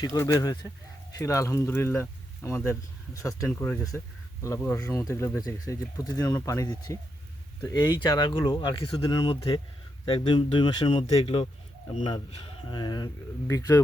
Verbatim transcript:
শিকড় বের হয়েছে, সেগুলো আলহামদুলিল্লাহ আমাদের সাস্টেন করে গেছে, আল্লাহ পাকের অশেষ রহমতে এগুলো বেঁচে গেছে। এই যে প্রতিদিন আমরা পানি দিচ্ছি, তো এই চারাগুলো আর কিছুদিনের মধ্যে এক দুই দুই মাসের মধ্যে এগুলো আপনার বিক্রয়